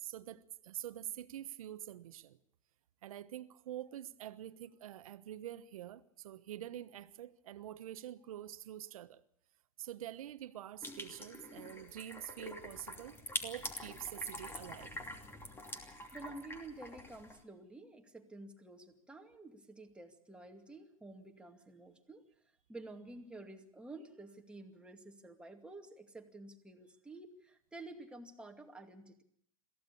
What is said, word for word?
so that so the city fuels ambition. And I think hope is everything, uh, everywhere here, so hidden in effort, and motivation grows through struggle. So Delhi rewards patience and dreams feel possible. Hope keeps the city alive. Belonging in Delhi comes slowly, acceptance grows with time, the city tests loyalty, home becomes emotional. Belonging here is earned, the city embraces survivors, acceptance feels deep, Delhi becomes part of identity.